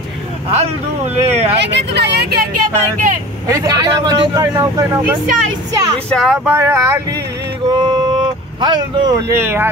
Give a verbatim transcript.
हल्दुले तुला एक एक घे बाई घे हे काय नाव काय नाव ईशा ईशा ईशा बाई आली गो हल्दुले